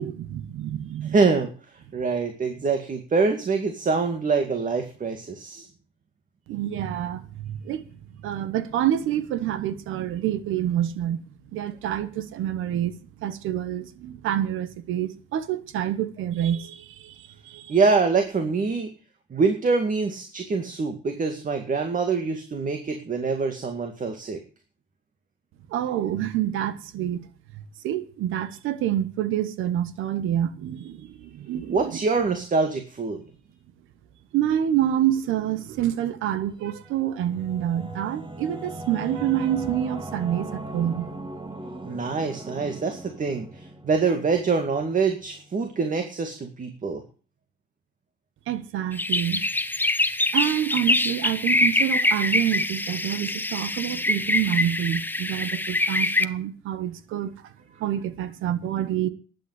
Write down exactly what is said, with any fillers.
Right, exactly. Parents make it sound like a life crisis. Yeah, like, uh, but honestly, food habits are deeply emotional. They are tied to some memories, festivals, family recipes, also childhood favorites. Yeah, like for me, winter means chicken soup because my grandmother used to make it whenever someone fell sick. Oh, that's sweet. See, that's the thing. Food is uh, nostalgia. What's your nostalgic food? My mom's uh, simple aloo posto and uh, dal. Even the smell reminds me of Sundays at home. Nice, nice. That's the thing. Whether veg or non veg, food connects us to people. Exactly. And honestly, I think instead of arguing which is better, we should talk about eating mindfully, where the food comes from, how it's cooked, how it affects our body.